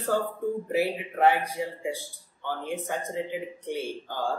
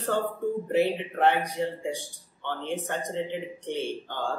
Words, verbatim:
of two drained triaxial test on a saturated clay are